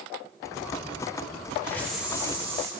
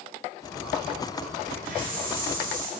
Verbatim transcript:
(no speech)